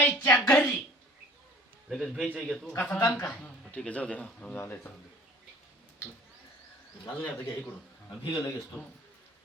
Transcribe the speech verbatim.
आईच्या घरी लगेच भेजाय घे तू कसा दान काय ठीक आहे जाऊ दे हा झालंय चालू अजून आता घ्या इकडून आणि भिग लगेच तू